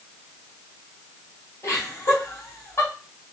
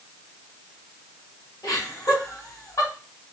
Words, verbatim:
(no speech)